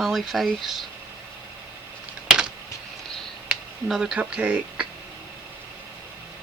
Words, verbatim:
smiley face. Another cupcake.